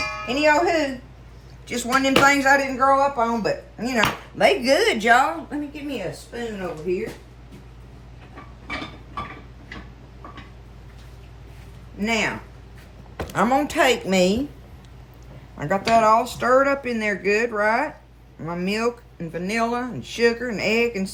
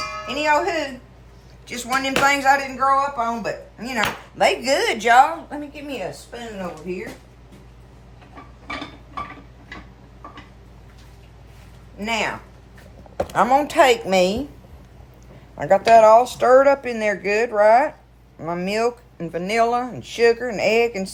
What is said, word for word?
Any old who. Just one of them things I didn't grow up on, but, you know, they good, y'all. Let me give me a spoon over here. Now, I'm going to take me, I got that all stirred up in there good, right? My milk and vanilla and sugar and egg and